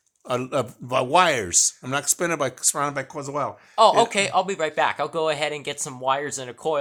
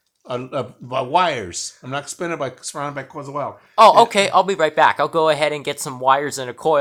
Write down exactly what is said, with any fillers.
Uh, uh, by wires. I'm not spinning by surrounded by coils of wire. Oh, okay. I'll be right back. I'll go ahead and get some wires and a coil.